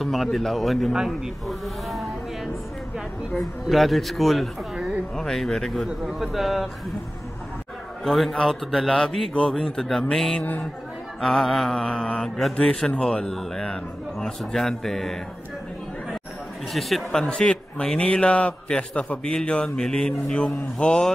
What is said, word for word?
Mga dilaw o hindi mo? Ah, hindi po. Yes, sir. Graduate, graduate school. Okay, very good. Going out to the lobby, going to the main uh, graduation hall. Ayan, mga estudyante. This is it, Pansit, Maynila, Fiesta Pavilion, Millennium Hall.